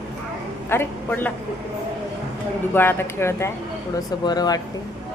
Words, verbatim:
अरे पडला. दुबाळ आता खेळत आहे, थोडंसं बरं वाटते.